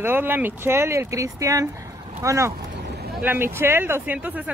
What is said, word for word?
La Michelle y el Cristian, ¿o no? La Michelle doscientos sesenta